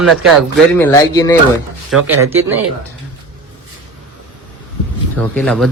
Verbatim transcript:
ગરમી લાગી નહીં હોય, જોકે હતી જ નહીં. જો કેટલા